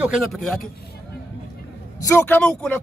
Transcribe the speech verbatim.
Kenya peke yake. So kama uko na